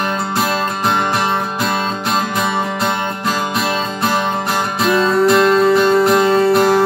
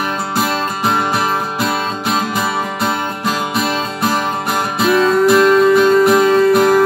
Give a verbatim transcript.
(no speech)